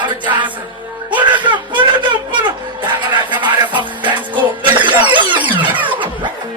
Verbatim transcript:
Johnson. Put it up, put it up, put it up.